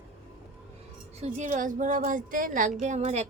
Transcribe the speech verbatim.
সুজির রসবড়া ভাজতে লাগবে আমার এক